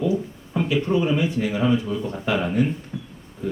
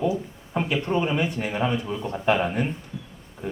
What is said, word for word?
함께 프로그램을 진행을 하면 좋을 것 같다라는